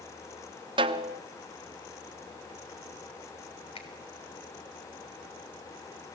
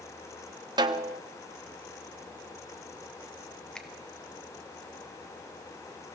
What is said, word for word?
(no speech)